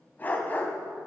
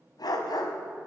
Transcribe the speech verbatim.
(no speech)